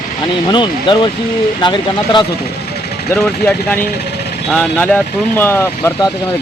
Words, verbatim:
आणि म्हणून दरवर्षी नागरिकांना त्रास होतो. दरवर्षी या ठिकाणी नाल्या तुळूंब भरतात, त्याच्यामध्ये